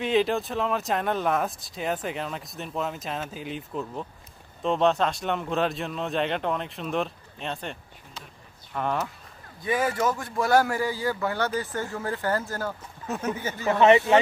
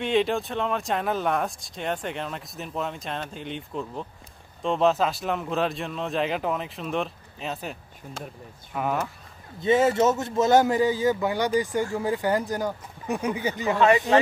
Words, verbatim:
এটা হচ্ছিল আমার চায়নার লাস্ট, ঠিক আছে, কেননা কিছুদিন পর আমি চায়না থেকে লিভ করব। তো বাস আসলাম ঘোরার জন্য, জায়গাটা অনেক সুন্দর, ঠিক আছে, সুন্দর। हाँ, ये जो कुछ बोला मेरे ये बांग्लादेश से जो मेरे फैंस है ना